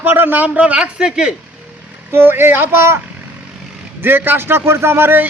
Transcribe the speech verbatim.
আপাটার নামটা রাখছে কে? তো এই আপা যে কাজটা করেছে আমার এই